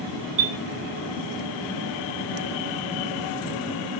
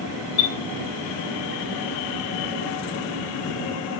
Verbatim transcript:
(no speech)